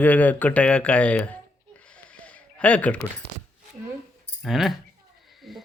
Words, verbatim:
cut आहे का काय आहे का कट कुठं आहे ना